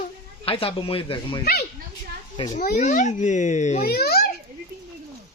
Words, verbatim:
high চাপ ময়ূর দেখ ময়ূর ময়ূর